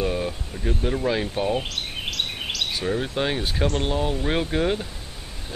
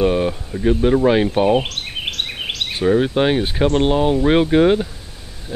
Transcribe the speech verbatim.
Uh, a good bit of rainfall, so everything is coming along real good.